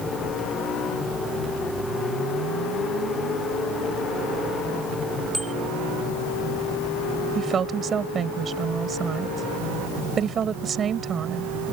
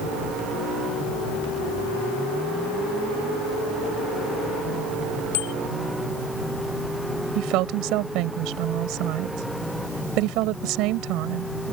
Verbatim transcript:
He felt himself vanquished on all sides, but he felt at the same time